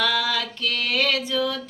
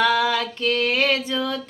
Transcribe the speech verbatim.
के जो